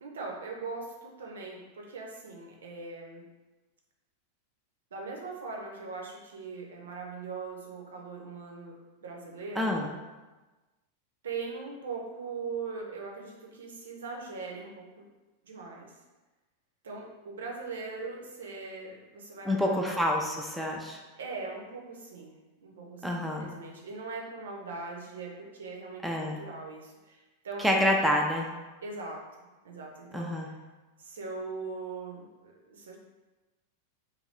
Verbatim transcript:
Então, eu gosto também, porque assim, eh, da mesma forma que eu acho que é maravilhoso o calor humano brasileiro, Hã. tem um pouco, eu acredito que se exagere um pouco demais. Então, o brasileiro, você você vai Um pouco ver falso, você acha? é, um pouco sim, um pouco sim, Aham. infelizmente. E não é por maldade, é porque realmente é É. cultural isso. Quer Então agradar, né? exato, exato. Então, Aham. se eu se eu